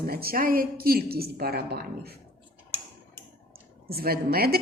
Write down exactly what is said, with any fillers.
означає кількість барабанів. З ведмедиком